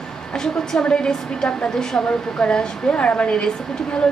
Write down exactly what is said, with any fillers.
আশা করছি আমার এই রেসিপিটা আপনাদের সবার উপকারে আসবে। আর আমার এই রেসিপিটি ভালো